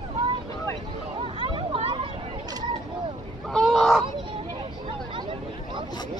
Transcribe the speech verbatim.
Oh.